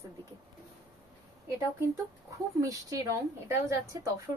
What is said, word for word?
দিকে। এটাও কিন্তু খুব মিষ্টি রং, এটাও যাচ্ছে তসর